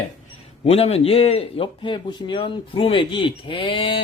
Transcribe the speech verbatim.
뭐냐면 얘 옆에 보시면 브로맥이 개